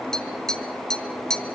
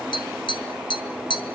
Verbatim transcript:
(no speech)